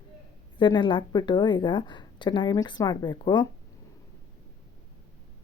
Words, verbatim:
ಇದನ್ನೆಲ್ಲ ಹಾಕ್ಬಿಟ್ಟು ಈಗ ಚೆನ್ನಾಗಿ ಮಿಕ್ಸ್ ಮಾಡಬೇಕು.